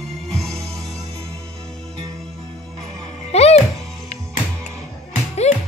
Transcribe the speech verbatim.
Hey! Hey!